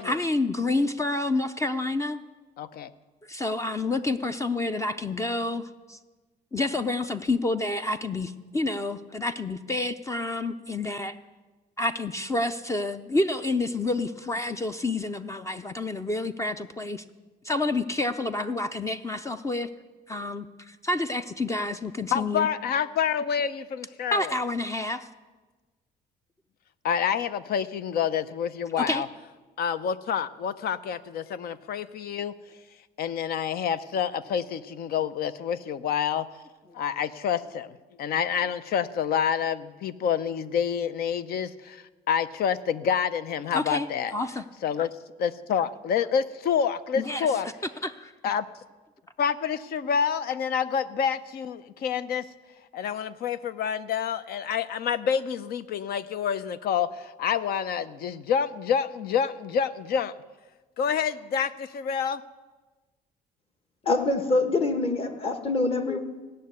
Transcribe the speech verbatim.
I'm in Greensboro, North Carolina. Okay. So I'm looking for somewhere that I can go, just around some people that I can be, you know, that I can be fed from and that I can trust to, you know, in this really fragile season of my life. Like I'm in a really fragile place. So I want to be careful about who I connect myself with. Um, so I just ask that you guys will continue. How far, how far away are you from Charlotte? About an hour and a half. All right, I have a place you can go that's worth your while. Okay. Uh, we'll talk. We'll talk after this. I'm going to pray for you. And then I have some, a place that you can go that's worth your while. I, I trust him. And I, I don't trust a lot of people in these days and ages. I trust the God in him. How okay, about that? Awesome. So let's let's talk. Let, let's talk. Let's yes. talk. uh, Prophetess Sherelle, and then I'll go back to you, Candace. And I want to pray for Rondell. And I, I, my baby's leaping like yours, Nicole. I want to just jump, jump, jump, jump, jump. Go ahead, Doctor Sherelle. I've been so, good evening, afternoon, everyone.